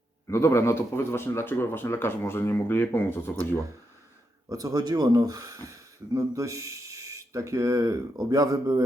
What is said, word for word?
No dobra, no to powiedz właśnie, dlaczego właśnie lekarze może nie mogli jej pomóc, o co chodziło? O co chodziło? No, no dość takie objawy były